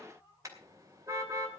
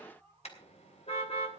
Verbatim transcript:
(no speech)